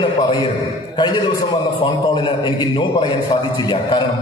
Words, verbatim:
പറയരുത്. കഴിഞ്ഞ ദിവസം വന്ന ഫോൺ കോളിന് എനിക്ക് നോ പറയാൻ സാധിച്ചില്ല. കാരണം